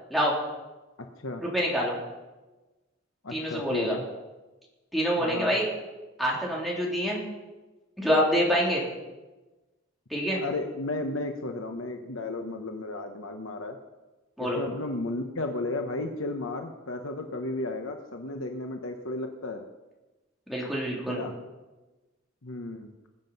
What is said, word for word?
लाओ, अच्छा, रुपए निकालो। तीनों से अच्छा, बोलेगा। फिर? तीनों बोलेंगे हाँ। भाई आज तक हमने जो दिए हैं, जो आप दे पाएंगे, ठीक है। अरे मैं मैं एक सोच रहा हूँ, मैं एक डायलॉग मतलब मेरे आज दिमाग में आ रहा है। बोलो। इसमें अपना मुन्ना क्या बोलेगा, भाई चिल मार, पैसा तो कभी भी आएगा, सबने देखने में टैक्स थोड़ी लगता है बिल्कुल है बिल्कुल। ना। हम्म।